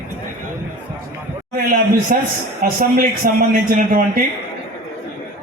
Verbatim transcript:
officers అసెంబ్లీకి సంబంధించినటువంటి